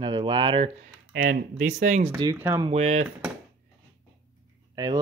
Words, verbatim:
another ladder. And these things do come with a little